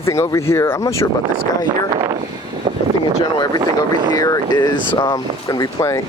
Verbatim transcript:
Everything over here, I'm not sure about this guy here. I think in general everything over here is um, going to be playing